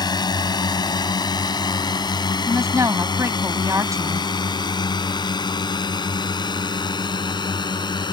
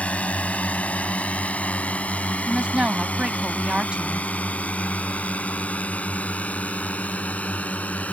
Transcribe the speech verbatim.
You must know how grateful we are to you.